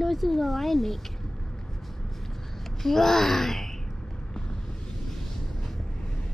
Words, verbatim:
noises a lion make? Roar!